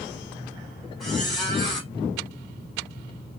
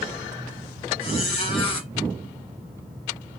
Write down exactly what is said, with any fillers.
(no speech)